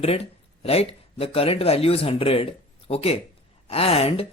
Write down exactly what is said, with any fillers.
one hundred, right? The current value is one hundred, okay? And